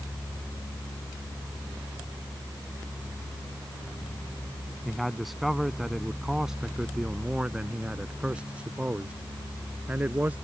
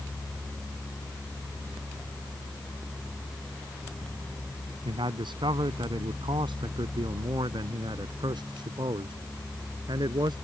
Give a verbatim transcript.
He had discovered that it would cost a good deal more than he had at first supposed, and it was